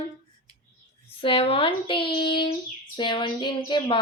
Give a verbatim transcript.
seventeen, seventeen के बाद